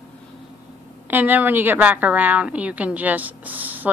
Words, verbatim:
And then when you get back around, you can just slip